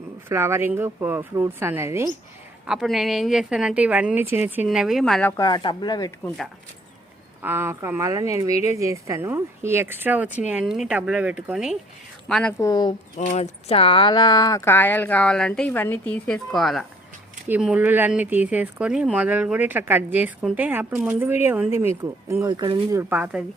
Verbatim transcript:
Flowering fruits అనేది. అప్పుడు నేను ఏం చేస్తానంటే ఇవన్నీ చిన్న చిన్నవి మళ్ళీ ఒక టబ్లో పెట్టుకుంటా. మళ్ళీ నేను వీడియో చేస్తాను. ఈ ఎక్స్ట్రా వచ్చినాయి అన్ని టబ్లో పెట్టుకొని మనకు చాలా కాయలు కావాలంటే ఇవన్నీ తీసేసుకోవాలి. ఈ ముళ్ళులన్నీ తీసేసుకొని మొదలు కూడా ఇట్లా కట్ చేసుకుంటే, అప్పుడు ముందు వీడియో ఉంది మీకు, ఇంకో ఇక్కడ ఉంది పాతది.